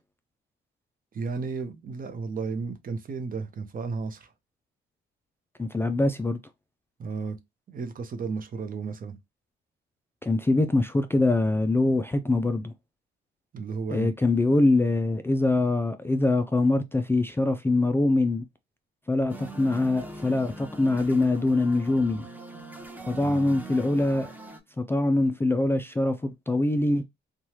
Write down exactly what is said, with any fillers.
يعني لا والله، كان فين ده؟ كان في انهي عصر؟ كان في العباسي برضو. آه. ايه القصيدة المشهورة له مثلا؟ كان في بيت مشهور كده، له حكمة برضو. اللي هو آه، ايه؟ كان بيقول آه، إذا إذا غامرت في شرف مروم، فلا تقنع فلا تقنع بما دون النجوم. فطعن في العلا فطعن في العلا الشرف الطويل،